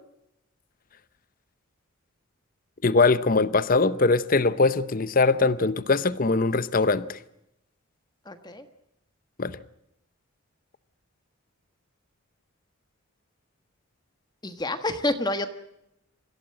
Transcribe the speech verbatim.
igual como el pasado, pero este lo puedes utilizar tanto en tu casa como en un restaurante, Ok. ¿vale? ¿Y ya? No hay otro.